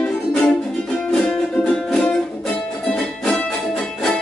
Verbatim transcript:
(no speech)